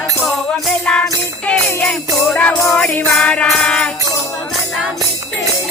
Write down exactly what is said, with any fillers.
கோவமெல்லாம் விட்டு என் கூட ஓடி வாரா.